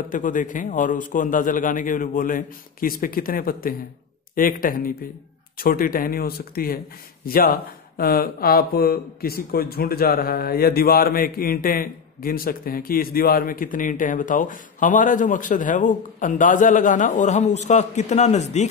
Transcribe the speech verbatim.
पत्ते को देखें और उसको अंदाजा लगाने के लिए बोलें कि इस पे कितने पत्ते हैं एक टहनी पे। छोटी टहनी हो सकती है, या आप किसी को झुंड जा रहा है, या दीवार में एक ईंटें गिन सकते हैं कि इस दीवार में कितनी ईंटें हैं बताओ। हमारा जो मकसद है वो अंदाजा लगाना और हम उसका कितना नजदीक